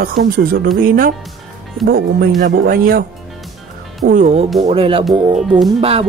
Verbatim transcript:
Không sử dụng được inox. Bộ của mình là bộ bao nhiêu? Ui dồi, bộ này là bộ bốn ba